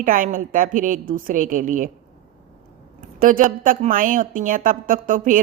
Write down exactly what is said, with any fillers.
Time मिलता है फिर एक दूसरे के लिए। तो जब तक माएँ होती हैं तब तक तो फिर